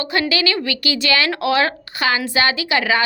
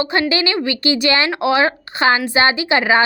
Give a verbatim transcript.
लोखंडे ने विकी जैन और खानजादी का